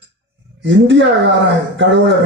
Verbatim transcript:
இந்தியாக்காரன் கடவுளை